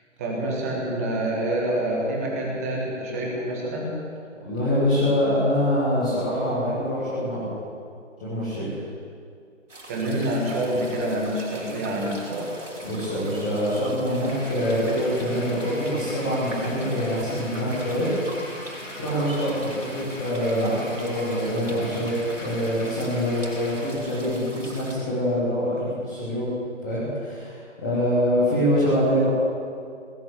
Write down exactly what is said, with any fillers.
طب مثلا آه، لا- في مكان تاني انت شايفه مثلا؟ والله يا باشا انا صراحة بحب اروح شرم قوي، شرم الشيخ. كلمنا عن شرم كده، ما عنديش خلفية عنها بصراحة. بص يا باشا، شرم هناك كده زي ما انت قلت، بس طبعا الاماكن اللي احسن منها شوية. تروح يا باشا تقضي في آه، قعدة فطار، آه، عشاء، آه، مثلا لو في مشاريب في سناكس كده اللي هو اكل في نص اليوم، فاهم؟ آه، في يا باشا بعدها